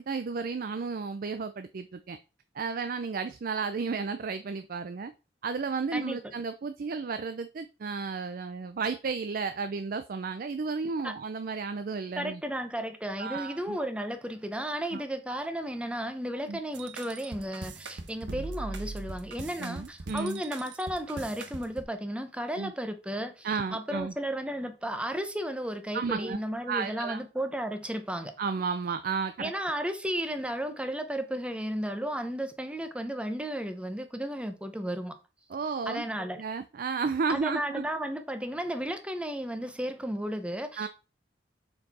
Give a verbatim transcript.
தான் இதுவரையும் நானும் உபயோகப்படுத்திட்டு இருக்கேன். அ வேணா நீங்க அடிஷனலா அதையும் வேணா ட்ரை பண்ணி பாருங்க. அதுல வந்து கண்டிப்பா. நம்மளுக்கு அந்த பூச்சிகள் வர்றதுக்கு அ வாய்ப்பே இல்ல அப்படின்னு தான் சொன்னாங்க. இதுவரையும் அ அந்த மாரி ஆனதும் இல்லன்னு. கரெக்ட் தான், கரெக்ட் தான். ஆ. இது இதுவும் ஒரு நல்ல குறிப்பு தான். ஆனா ம். இதுக்கு காரணம் என்னன்னா, இந்த ம். விளக்கெண்ணெய் ஊற்றுவதே எங்க எங்க பெரியம்மா வந்து சொல்லுவாங்க. என்னன்னா, ம். அவங்க ம். இந்த மசாலா தூள் அரைக்கும் பொழுது பார்த்தீங்கன்னா, கடல ம். பருப்பு, ஆ, அப்புறம் ஆ. சிலர் வந்து அந்த ப அரிசி வந்து ஒரு கைப்பிடி ஆமாங்க. இந்த மாரி ஆ இதெல்லாம் வந்து இதெல்லாம் போட்டு அரைச்சிருப்பாங்க. ஆமாமா. ஆ ஏன்னா, கரெக்ட்டு. அரிசி இருந்தாலும், கடல பருப்புகள் இருந்தாலும், அந்த ஸ்மெல்லுக்கு வந்து வண்டுகளுக்கு வந்து குதூகலம் போட்டு வருமாம். ஓ! அதனால. ஓகேங்க. ஆ. அதனால தான் வந்து பார்த்தீங்கன்னா, இந்த விளக்கெண்ணெய் வந்து சேர்க்கும் பொழுது ஆ.